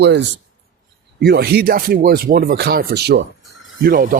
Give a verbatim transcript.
was, you know, he definitely was one of a kind for sure. You know, the